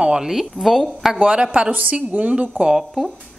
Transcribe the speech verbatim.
mole. Vou agora para o segundo copo.